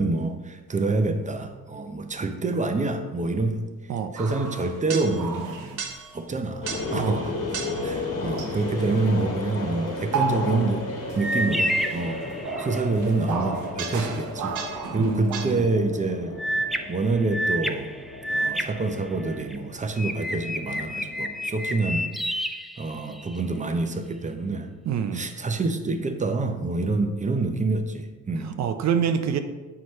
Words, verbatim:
뭐 들어야겠다. 어, 뭐 절대로 아니야. 뭐 이런 어. 세상에 절대로 뭐 없잖아. 어. 어, 그렇기 때문에 뭐 그냥 객관적인 느낌으로 어, 수사결과는 나오면 밝혀지겠지. 그리고 그때 이제 워낙에 또 어, 사건 사고들이 뭐 사실로 밝혀진 게 많아가지고 쇼킹한 어, 부분도 많이 있었기 때문에 음. 사실일 수도 있겠다. 뭐 이런 이런 느낌이었지. 음. 어 그러면 그게